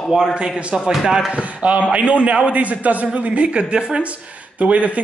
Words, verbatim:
water tank and stuff like that. Um, I know nowadays it doesn't really make a difference the way that things